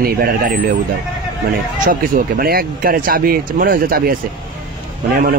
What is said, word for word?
নেই বেড়ার গাড়ি লয়ে উদাও মানে সবকিছু ওকে মানে একবারে চাবি মনে হয় যে চাবি আছে মানে এমন